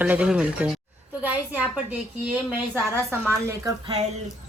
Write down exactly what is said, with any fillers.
लेते हुए मिलते हैं। तो गाइस यहाँ पर देखिए मैं सारा सामान लेकर फैल